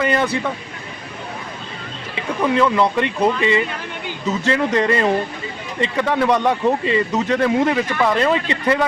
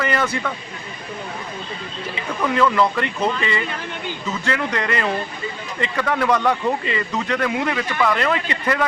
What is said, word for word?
ਪਏ ਆ ਅਸੀਂ ਤਾਂ ਇੱਕ ਤੋਂ ਨੌਕਰੀ ਖੋਹ ਕੇ ਦੂਜੇ ਨੂੰ ਦੇ ਰਹੇ ਹੋ, ਇੱਕ ਦਾ ਨਿਵਾਲਾ ਖੋਹ ਕੇ ਦੂਜੇ ਦੇ ਮੂੰਹ ਦੇ ਵਿੱਚ ਪਾ ਰਹੇ ਹੋ। ਇਹ ਕਿੱਥੇ ਦਾ